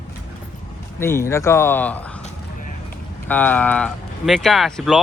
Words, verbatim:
นี่แล้วก็อ่าเมก้าสิบล้อ